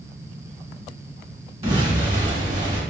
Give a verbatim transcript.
(no speech)